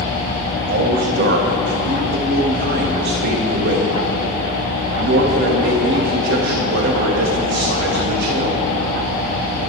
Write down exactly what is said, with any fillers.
Almost dark, beautiful little train speeding away. Nor can I make any conjecture whatever as to the size of the channel.